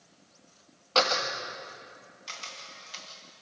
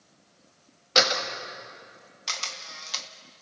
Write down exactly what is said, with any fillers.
(no speech)